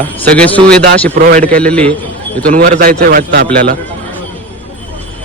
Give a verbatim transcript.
सगळी सुविधा अशी प्रोव्हाइड केलेली आहे. इथून वर जायचंय वाटतं आपल्याला.